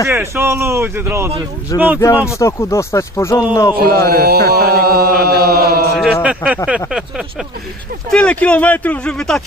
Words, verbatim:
Wiesz, o ludzie drodzy. Żeby w Białymstoku dostać porządne okulary. Co coś powiedzieć? Tyle kilometrów, żeby tak